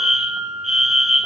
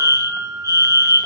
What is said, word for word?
(no speech)